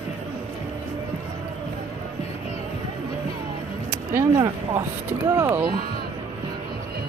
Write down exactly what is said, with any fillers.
And they're off to go.